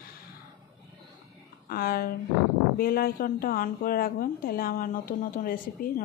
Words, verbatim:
আর bell আইকনটা on করে রাখবেন, তাহলে আমার নতুন নতুন রেসিপি